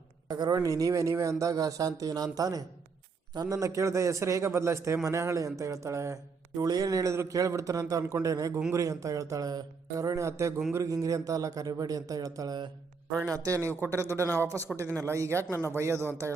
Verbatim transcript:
ಅಗರ್ವಾಣಿ ನೀವೇ ನೀವೇ ಅಂದಾಗ ಶಾಂತಿ ನಾನು ತಾನೆ. ನನ್ನನ್ನು ಕೇಳಿದೆ ಹೆಸರು ಹೇಗೆ ಬದಲಾಯಿಸ್ತೆ, ಮನೆಹಳ್ಳಿ ಅಂತ ಹೇಳ್ತಾಳೆ. ಇವಳು ಏನು ಹೇಳಿದ್ರು ಕೇಳಿಬಿಡ್ತಾರೆ ಅಂತ ಅಂದ್ಕೊಂಡೇನೆ, ಗುಂಗುರಿ ಅಂತ ಹೇಳ್ತಾಳೆ. ಅಗರ್ವಾಣಿ ಅತ್ತೆ ಗುಂಗುರಿ ಗಿಂಗ್ರಿ ಅಂತ ಅಲ್ಲ ಕರಿಬೇಡಿ ಅಂತ ಹೇಳ್ತಾಳೆ. ಅಗರ್ವಾಣಿ ಅತ್ತೆ ನೀವು ಕೊಟ್ಟಿರೋ ದುಡ್ಡನ್ನು ವಾಪಸ್ ಕೊಟ್ಟಿದ್ದೀನಲ್ಲ, ಈಗ ಯಾಕೆ ನನ್ನ ಬೈಯೋದು ಅಂತ